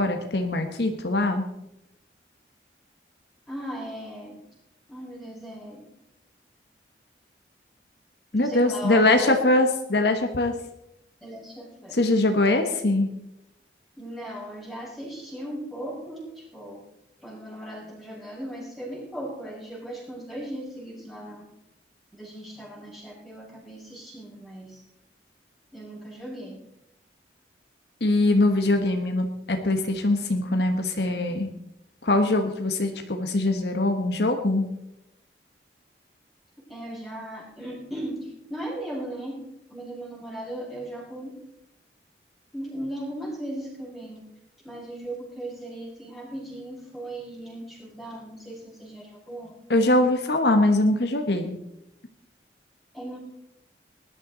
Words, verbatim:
Agora que tem barquito lá? Ah, é. Ai, meu Deus, é. Não Meu sei Deus, falar The o. Last of Us, The Last of Us. The Last of Você já Us. jogou esse? Não, eu já assisti um pouco, tipo, quando meu namorado tava jogando, mas foi bem pouco. Ele jogou acho que uns dois dias seguidos lá na, quando a gente tava na chácara e eu acabei assistindo, mas eu nunca joguei. E no videogame, no, é PlayStation cinco, né? Você. Qual jogo que você, tipo, você já zerou algum jogo? É, eu já. Não é meu, né? Como é do meu namorado, eu jogo em algumas vezes que eu venho. Mas o jogo que eu zerei assim rapidinho foi Until Dawn. Não sei se você já jogou. Eu já ouvi falar, mas eu nunca joguei. É